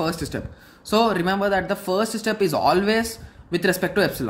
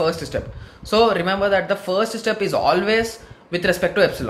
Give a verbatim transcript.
first step. So remember that the first step is always with respect to epsilon.